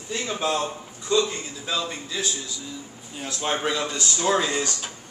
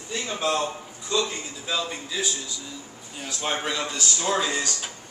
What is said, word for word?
The thing about cooking and developing dishes, and you know, that's why I bring up this story, is